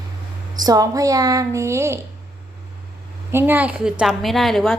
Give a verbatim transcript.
สองพยางค์นี้ง่ายๆคือจำไม่ได้เลยว่า